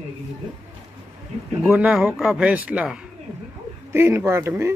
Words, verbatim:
गुनाहों का फैसला तीन पार्ट में।